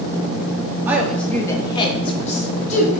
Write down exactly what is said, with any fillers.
I always knew that heads were stupid.